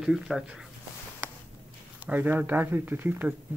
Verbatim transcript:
toothbrush. Right there, that is the toothbrush.